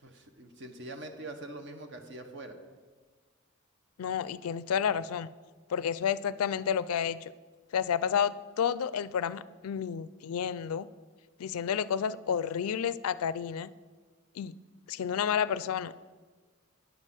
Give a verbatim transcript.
Pues sencillamente iba a hacer lo mismo que hacía afuera. No, y tienes toda la razón, porque eso es exactamente lo que ha hecho. O sea, se ha pasado todo el programa mintiendo, diciéndole cosas horribles a Karina y siendo una mala persona.